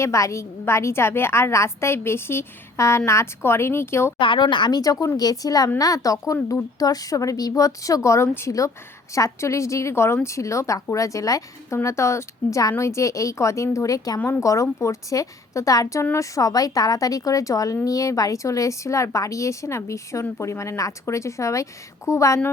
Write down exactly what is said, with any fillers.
বাড়ি বাড়ি যাবে। আর রাস্তায় বেশি নাচ করেনি কেউ, কারণ আমি যখন গেছিলাম না তখন দুর্ধর্ষ মানে বিভৎস গরম ছিল, সাতচল্লিশ ডিগ্রি গরম ছিল বাঁকুড়া জেলায়। তোমরা তো জানোই যে এই কদিন ধরে কেমন গরম পড়ছে। তো তার জন্য সবাই তাড়াতাড়ি করে জল নিয়ে বাড়ি চলে এসেছিলো, আর বাড়ি এসে না ভীষণ পরিমাণে নাচ করেছে সবাই, খুব আনন্দ